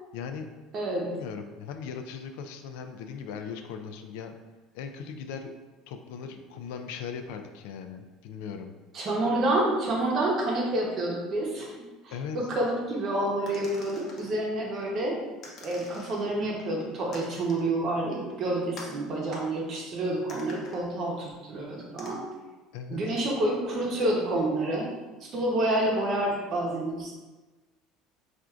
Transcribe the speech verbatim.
Yani Evet. bilmiyorum. Hem yaratıcılık açısından hem dediğin gibi el göz koordinasyonu. Ya en kötü gider toplanır kumdan bir şeyler yapardık yani. Bilmiyorum. Çamurdan, çamurdan kanepe yapıyorduk biz. Bu Evet. kalıp gibi onları yapıyorduk. Üzerine böyle e, kafalarını yapıyorduk. To e, çamuru yuvarlayıp gövdesini, bacağını yapıştırıyorduk onları. Koltuğa oturtturuyorduk falan. Evet. Güneşe koyup kurutuyorduk onları. Sulu boyayla boyardık bazen.